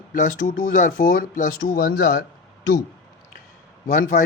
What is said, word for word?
plus two twos are four, plus two ones are two. one five